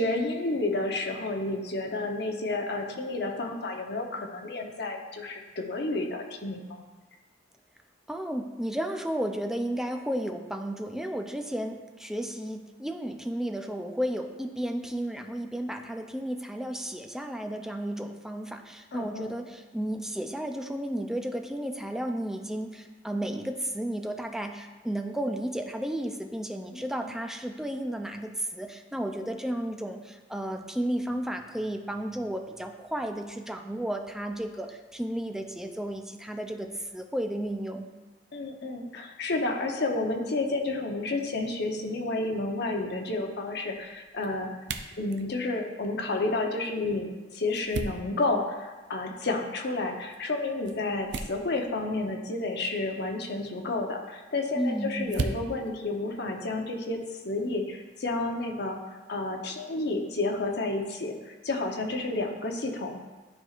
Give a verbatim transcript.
学英语的时候，你觉得那些呃听力的方法有没有可能练在就是德语的听力方面？哦，你这样说，我觉得应该会有帮助，因为我之前学习英语听力的时候，我会有一边听，然后一边把它的听力材料写下来的这样一种方法。那我觉得你写下来，就说明你对这个听力材料，你已经呃每一个词你都大概能够理解它的意思，并且你知道它是对应的哪个词。那我觉得这样一种呃听力方法可以帮助我比较快的去掌握它这个听力的节奏以及它的这个词汇的运用。嗯嗯，是的，而且我们借鉴就是我们之前学习另外一门外语的这个方式，呃，嗯，就是我们考虑到就是你其实能够啊、呃讲出来，说明你在词汇方面的积累是完全足够的。但现在就是有一个问题，无法将这些词义将那个呃听译结合在一起，就好像这是两个系统。